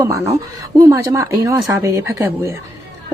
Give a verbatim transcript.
嘛နော်ဥပမာကျမအိမ်တော့စားပေးတယ်ဖက်ခက်ဘူးလေ